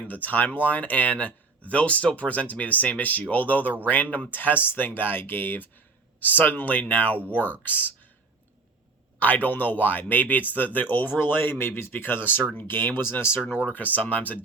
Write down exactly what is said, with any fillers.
the timeline, and they'll still present to me the same issue. Although the random test thing that I gave suddenly now works. I don't know why. Maybe it's the, the overlay. Maybe it's because a certain game was in a certain order, because sometimes it